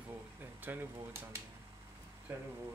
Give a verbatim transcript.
volt, twenty volts and twenty volts.